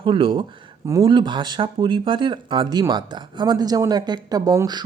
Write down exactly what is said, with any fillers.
হলো মূল ভাষা পরিবারের আদিমাতা। আমাদের যেমন এক একটা বংশ